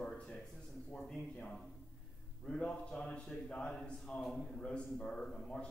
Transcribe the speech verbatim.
Texas, and Fort Bend County. Rudolph Janeček died at his home in Rosenberg on March